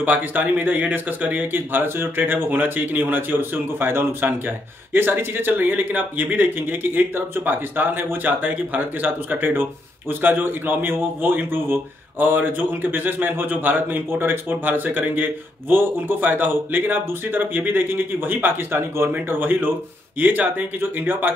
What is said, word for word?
तो पाकिस्तानी मीडिया ये डिस्कस कर रही है कि भारत से जो ट्रेड है वो होना चाहिए कि नहीं होना चाहिए और उससे उनको फायदा और नुकसान क्या है। ये सारी चीजें चल रही है, लेकिन आप ये भी देखेंगे कि एक तरफ जो पाकिस्तान है वो चाहता है कि भारत के साथ उसका ट्रेड हो, उसका जो इकोनॉमी हो वो इम्प्रूव हो, और जो उनके बिजनेसमैन हो जो भारत में इंपोर्ट और एक्सपोर्ट भारत से करेंगे वो उनको फायदा हो। लेकिन आप दूसरी तरफ ये भी देखेंगे कि वही पाकिस्तानी गवर्नमेंट और वही लोग ये चाहते हैं कि जो इंडिया